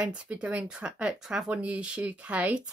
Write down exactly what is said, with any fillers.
going to be doing tra uh, Travel News U K